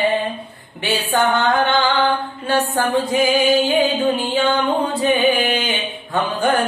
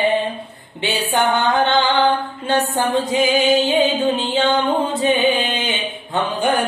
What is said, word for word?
बेसहारा न समझे ये दुनिया मुझे, हम